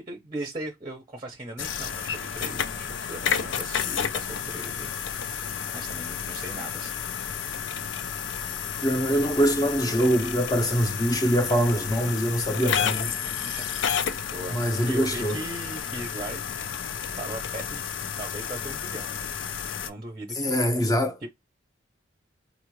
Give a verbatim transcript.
Esse daí eu confesso que ainda nem não, eu vi três. Mas também não sei nada assim. Eu, eu não conheço o nome do jogo, ele ia aparecendo os bichos, ele ia falando os nomes, eu não sabia nada. Mas ele gostou. Que vai parou perto, talvez vai ter um bilhão. Não duvido que. É, exato. Que